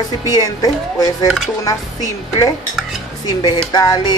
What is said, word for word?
Recipiente puede ser tuna simple, sin vegetales,